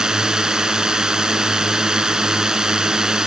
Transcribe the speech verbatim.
(no speech)